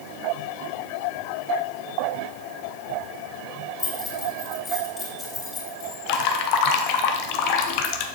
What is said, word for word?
(no speech)